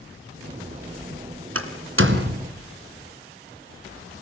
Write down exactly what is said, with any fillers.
(no speech)